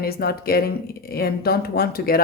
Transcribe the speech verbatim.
is not getting and don't want to get